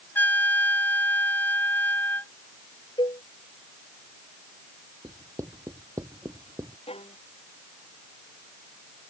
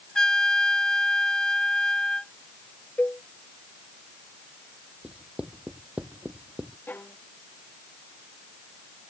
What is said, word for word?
(no speech)